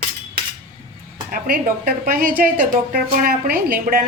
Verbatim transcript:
આપણે ડૉક્ટર પાસે જાય તો ડૉક્ટર પણ આપણે લીમડાના